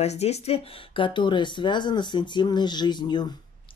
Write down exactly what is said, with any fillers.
воздействия, которые связаны с интимной жизнью.